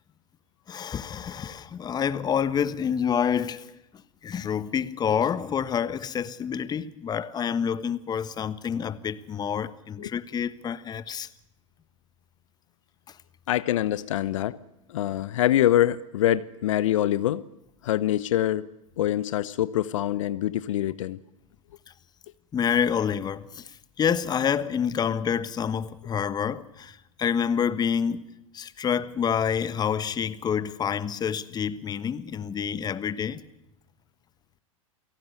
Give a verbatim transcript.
I've always enjoyed Rupi Kaur for her accessibility, but I am looking for something a bit more intricate, perhaps. I can understand that. Uh, have you ever read Mary Oliver? Her nature poems are so profound and beautifully written. Mary Oliver. Yes, I have encountered some of her work. I remember being struck by how she could find such deep meaning in the everyday.